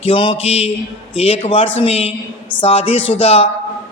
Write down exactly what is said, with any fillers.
क्योंकि एक वर्ष में शादीशुदा